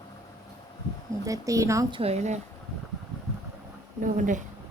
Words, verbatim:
ไปตีน้องเฉยเลยดูมันดิ